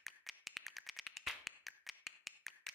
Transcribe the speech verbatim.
(no speech)